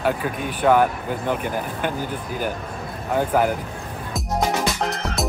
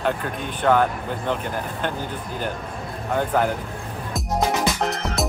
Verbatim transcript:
a cookie shot with milk in it, and you just eat it. I'm excited.